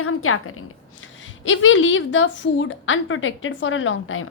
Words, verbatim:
हम क्या करेंगे? If we leave the food unprotected for a long time,